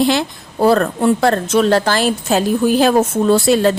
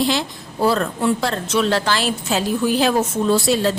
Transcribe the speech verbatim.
हैं और उन पर जो लताएं फैली हुई है वो फूलों से लदी